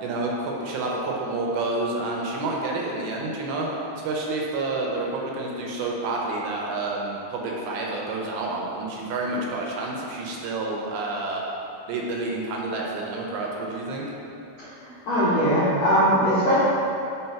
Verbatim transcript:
you know, a couple, she'll have a couple more goes, and she might get it in the end, you know, especially if the, the Republicans do so badly that um, public favour goes out on them. She's very much got a chance if she's still uh, the, the leading candidate for the Democrats. What do you think? Oh, yeah. Um, especially